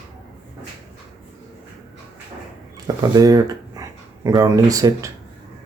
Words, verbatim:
আপনাদের grounding set